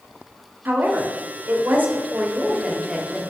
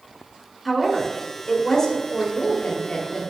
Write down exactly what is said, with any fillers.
However, it wasn't for your benefit that